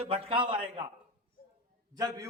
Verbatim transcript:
भटकाव आएगा। जब